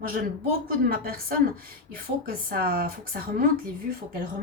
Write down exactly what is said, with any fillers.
Moi, je donne beaucoup de ma personne. Il faut que ça, faut que ça remonte, les vues, il faut qu'elles remontent.